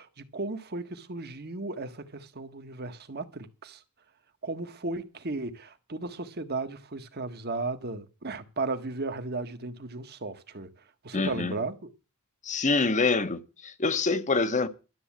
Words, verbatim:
de como foi que surgiu essa questão do universo Matrix. Como foi que toda a sociedade foi escravizada para viver a realidade dentro de um software. Você tá Uhum. lembrado? Sim, lembro. Eu sei, por exemplo.